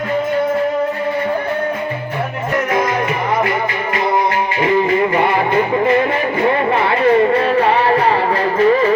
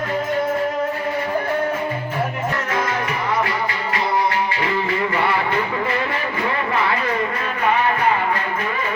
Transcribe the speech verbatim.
(no speech)